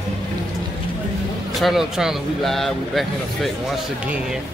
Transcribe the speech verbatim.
Turn Up Channel, we live. We back in effect once again.